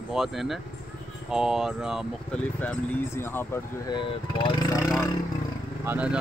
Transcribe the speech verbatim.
बहुत इन है और मुख्तलिफ़ फैमिलीज़ यहाँ पर जो है बहुत ज़्यादा आना जाना